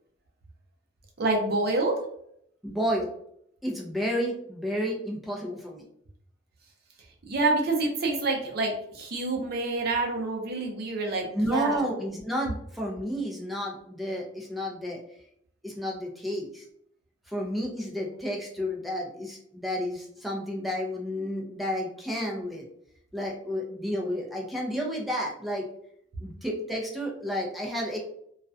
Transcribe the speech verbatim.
Like boiled? Boiled. It's very, very impossible for me. Yeah, because it tastes like like humid. I don't know, really weird. Like yeah, No, it's not for me. It's not the. It's not the. It's not the taste. For me, it's the texture that is that is something that I would n- that I can with like would deal with. I can deal with that like t- texture. Like I have